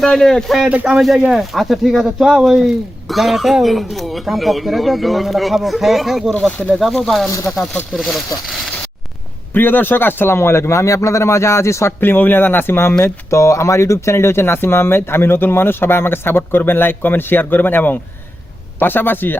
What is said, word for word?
তাইলে খাইতে কামে জায়গা। আচ্ছা ঠিক আছে, চ ওই জায়গাটা ওই কাম কাজ করে যাবো, খাবো, খাই খাই গরু বাছলে যাবো বা আমরা কাজ কাজ করে করে। প্রিয় দর্শক আসসালামু আলাইকুম, আমি আপনাদের মাঝে আছি শর্ট ফিল্ম অভিনেতা নাসিম আহমেদ। তো আমার ইউটিউব চ্যানেলটি হচ্ছে নাসিম আহমেদ। আমি নতুন মানুষ, সবাই আমাকে সাপোর্ট করবেন, লাইক কমেন্ট শেয়ার করবেন এবং পাশাপাশি